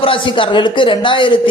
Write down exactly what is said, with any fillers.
ராசிக்காரர்களுக்கு ரெண்டாயிரத்தி